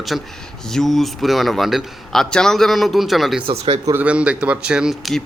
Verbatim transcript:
পাচ্ছেন হিউজ পরিমাণে বান্ডেল। আর চ্যানেল যারা নতুন চ্যানেলটি সাবস্ক্রাইব করে দেবেন। দেখতে পাচ্ছেন কি